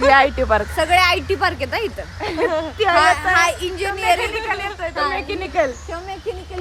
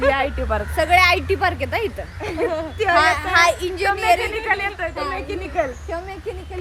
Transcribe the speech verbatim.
I T park सगळे I T park आहेत इथं. हा इंजिनिअरिंग मेकॅनिकल